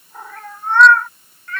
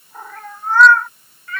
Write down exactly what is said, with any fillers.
(no speech)